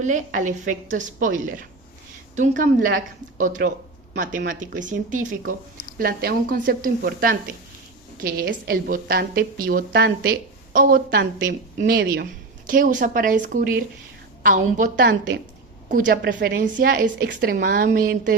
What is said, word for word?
Al efecto spoiler. Duncan Black, otro matemático y científico, plantea un concepto importante, que es el votante pivotante o votante medio, que usa para descubrir a un votante cuya preferencia es extremadamente